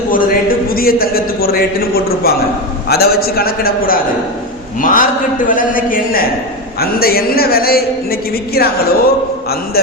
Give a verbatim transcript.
ஒரு ரேட்டு, புதிய தங்கத்துக்கு ஒரு ரேட்டுன்னு போட்டிருப்பாங்க. அதை வச்சு கணக்கிடக்கூடாது. மார்க்கெட் விலை இன்னைக்கு என்ன, அந்த என்ன விலை இன்னைக்கு விற்கிறாங்களோ அந்த